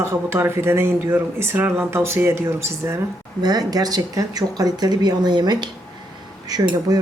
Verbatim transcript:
Bu tarifi deneyin diyorum. Israrla tavsiye ediyorum sizlere. Ve gerçekten çok kaliteli bir ana yemek. Şöyle buyurun.